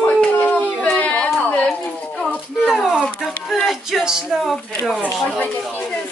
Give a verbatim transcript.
Love, the precious love,